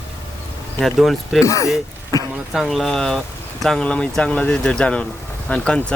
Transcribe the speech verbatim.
ह्या दोन स्प्रेमध्ये आम्हाला चांगला चांगला म्हणजे चांगला रिझल्ट जाणवला आणि कंचा